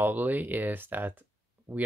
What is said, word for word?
probably is that we